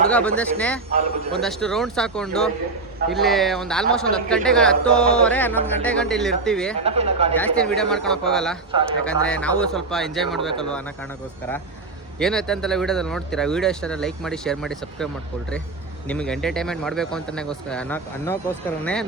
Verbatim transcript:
ಹುಡುಗ ಬಂದಷ್ಟೇ ಒಂದಷ್ಟು ರೌಂಡ್ಸ್ ಹಾಕೊಂಡು ಇಲ್ಲಿ ಒಂದು ಆಲ್ಮೋಸ್ಟ್ ಒಂದು ಹತ್ತು ಗಂಟೆಗೆ ಹತ್ತುವರೆ ಹನ್ನೊಂದು ಗಂಟೆ ಗಂಟೆ ಇಲ್ಲಿ ಇರ್ತೀವಿ. ಜಾಸ್ತಿ ವಿಡಿಯೋ ಮಾಡ್ಕೊಳಕ್ಕೆ ಹೋಗಲ್ಲ, ಯಾಕಂದರೆ ನಾವು ಸ್ವಲ್ಪ ಎಂಜಾಯ್ ಮಾಡಬೇಕಲ್ವ ಅನ್ನೋ ಕಾರಣಕ್ಕೋಸ್ಕರ. ಏನೈತೆ ಅಂತೆಲ್ಲ ವೀಡಿಯೋದಲ್ಲಿ ನೋಡ್ತೀರಾ. ವೀಡಿಯೋ ಇಷ್ಟ ಲೈಕ್ ಮಾಡಿ, ಶೇರ್ ಮಾಡಿ, ಸಬ್ಸ್ಕ್ರೈಬ್ ಮಾಡ್ಕೊಳ್ರಿ. ನಿಮಗೆ ಎಂಟರ್ಟೈನ್ಮೆಂಟ್ ಮಾಡಬೇಕು ಅಂತ ಅನ್ನೋಕ್ಕೋಸ್ಕರ ಅನ್ನೋಕ್ಕೋಸ್ಕರನೇ